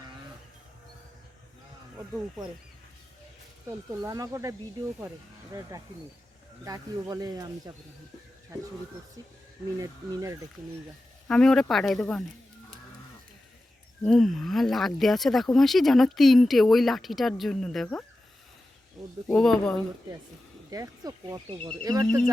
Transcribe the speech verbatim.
ওর উপরে চল চল আমাকে ওটা ভিডিও করে, ওটা ডাকিনি, ডাকিও বলে আমি যাবো না, শাড়ি শুরু করছি, মিনার মিনার ডেকে নিয়ে যা, আমি ওরা পাঠাই দেবো। না ও মা লাগ দিয়ে আছে দেখো মাসি, যেন তিনটে ওই লাঠিটার জন্য। দেখো ও বাবা দেখছো কত বড়, এবার তো